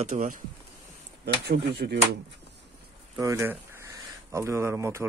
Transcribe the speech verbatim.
var. Ben çok üzülüyorum. Böyle alıyorlar motor.